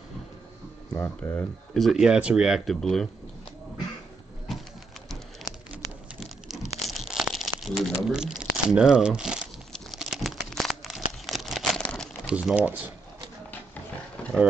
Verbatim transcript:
Not bad. Is it? Yeah, it's a reactive blue. Was it numbered? No. It was not. All right.